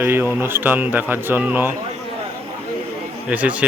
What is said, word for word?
এই অনুষ্ঠান দেখার জন্য এসেছে।